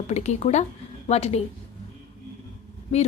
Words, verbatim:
ఉన్నప్పటికీ కూడా వాటిని మీరు